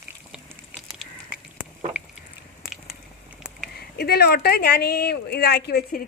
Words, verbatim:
ഇതിലോട്ട് ഞാൻ ഈ ഇതാക്കി വെച്ചിരിക്കുന്ന